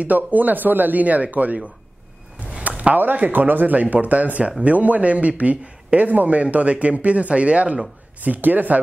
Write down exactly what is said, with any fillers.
necesito una sola línea de código. Ahora que conoces la importancia de un buen M V P, es momento de que empieces a idearlo. Si quieres saber